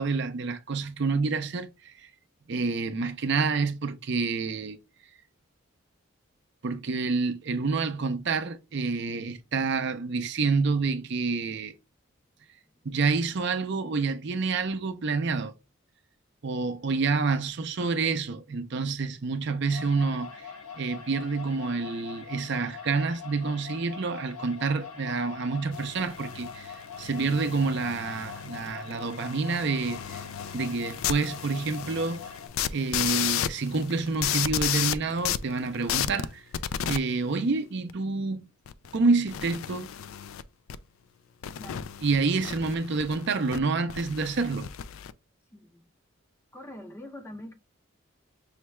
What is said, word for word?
de, la- de las cosas que uno quiere hacer, eh, más que nada es porque, porque el, el uno al contar eh, está diciendo de que ya hizo algo o ya tiene algo planeado o, o ya avanzó sobre eso. Entonces muchas veces uno eh, pierde como el, esas ganas de conseguirlo al contar a, a muchas personas porque se pierde como la, la- la dopamina de, de que después, por ejemplo, eh, si cumples un objetivo determinado, te van a preguntar, eh, oye, ¿y tú cómo hiciste esto? Y ahí es el momento de contarlo, no antes de hacerlo. Sí. Corre el riesgo también